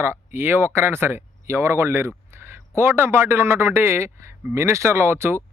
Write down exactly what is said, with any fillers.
ఏ ఒక్కరైనా సరే ఎవరు కూడా లేరు. కూటమి పార్టీలో ఉన్నటువంటి మినిస్టర్లు అవ్వచ్చు,